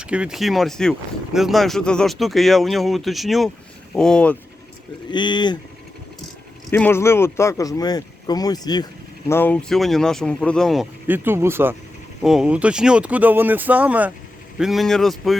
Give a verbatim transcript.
від Хімарсів. Не знаю, що це за штуки, я у нього уточню. От. І, і можливо також ми комусь їх на аукціоні нашому продамо. І тубуса. О, уточню, откуда вони саме, він мені розповів.